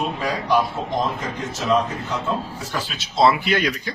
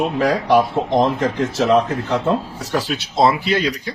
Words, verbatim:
तो मैं आपको ऑन करके चला के दिखाता हूँ। इसका स्विच ऑन किया, ये देखिए